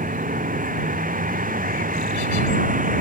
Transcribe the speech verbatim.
(no speech)